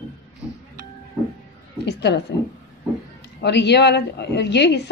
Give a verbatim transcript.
इस तरह से। और ये वाला ये हिस्सा